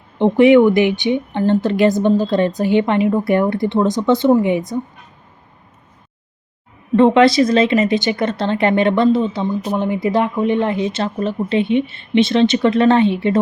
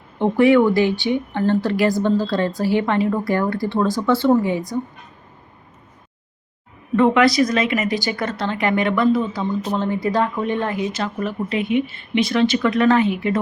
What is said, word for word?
उकळी येऊ द्यायची आणि नंतर गॅस बंद करायचं. हे पाणी ढोकळ्यावरती थोडंसं पसरून घ्यायचं. ढोकळा शिजला की नाही ते चेक करताना कॅमेरा बंद होता म्हणून तुम्हाला मी ते दाखवलेलं आहे. चाकूला कुठेही मिश्रण चिकटलं नाही की